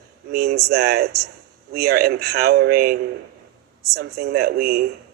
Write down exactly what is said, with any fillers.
means that we are empowering something that we